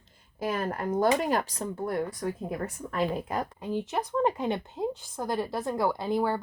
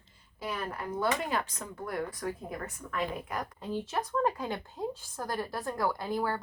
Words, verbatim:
And I'm loading up some blue so we can give her some eye makeup. And you just want to kind of pinch so that it doesn't go anywhere